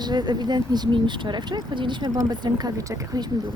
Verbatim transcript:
że ewidentnie zmienić wczoraj. Wczoraj chodziliśmy bombę z rękawiczek, chodziliśmy długo.